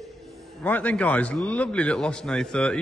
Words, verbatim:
Right then guys, lovely little Austin A thirty.